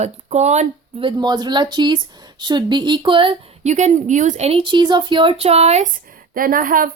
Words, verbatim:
corn with mozzarella cheese should be equal. You can use any cheese of your choice. Then I have